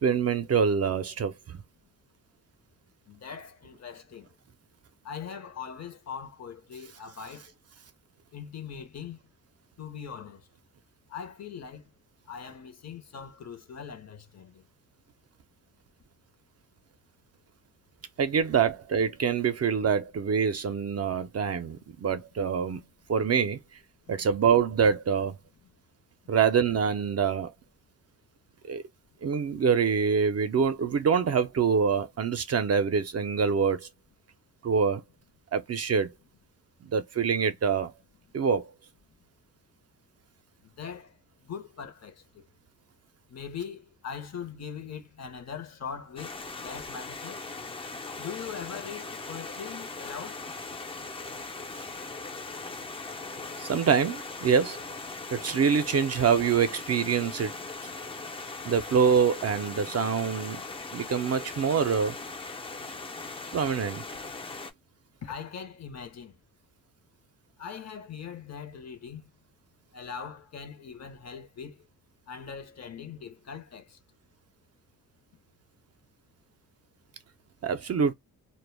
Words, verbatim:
experimental uh, stuff. That's interesting. I have always found poetry a bit intimidating, to be honest. I feel like I am missing some crucial understanding. I get that it can be feel that way some uh, time, but um, for me, it's about that uh, rather than uh, imagery. We don't we don't have to uh, understand every single words to uh, appreciate that feeling it uh, evokes. That good perspective. Maybe I should give it another shot with that mindset. Do you ever read poetry aloud? Sometimes, yes, it's really changed how you experience it. The flow and the sound become much more uh, prominent. I can imagine. I have heard that reading aloud can even help with understanding difficult text. Absolutely.